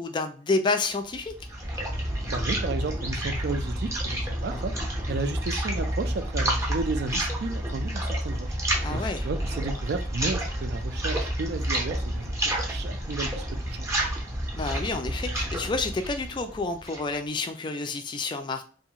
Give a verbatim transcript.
Ou d'un débat scientifique? Bah oui, par exemple, la mission Curiosity, c'est pas mal, ça. Elle ajuste aussi une approche après avoir trouvé des indices inattendus dans certaines roches. Ah Et ouais. tu vois, ces découvertes montrent que la recherche et la vie ailleurs, c'est bénéfique à chaque nouvelle piste de chance. Bah oui, en effet. Et tu vois, j'étais pas du tout au courant pour euh, la mission Curiosity sur Mars.